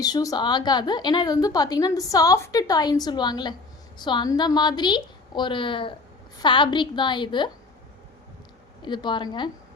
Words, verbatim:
Issues ஆகாது. ஏன்னா இது வந்து பார்த்தீங்கன்னா இந்த சாஃப்ட் டாய்ன்னு சொல்லுவாங்கள்ல, ஸோ அந்த மாதிரி ஒரு ஃபேப்ரிக் தான் இது. இது பாருங்கள்,